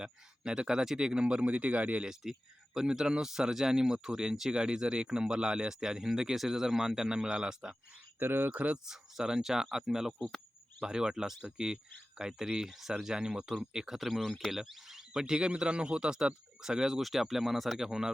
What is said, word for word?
नाही तर कदाचित एक नंबरमध्ये ती गाडी आली असती। पण मित्रांनो सर्जा आणि मथुर यांची गाडी जर एक नंबरला आली असते, आज हिंद केसरीचा जर मान त्यांना मिळाला असता तर खरंच सरांच्या आत्म्याला खूप भारी वाटलं असतं की काहीतरी सर्जा आणि मथुर एकत्र मिळून केलं। पण ठीक आहे मित्रांनो, होत असतात सगळ्याच गोष्टी आपल्या मनासारख्या होणार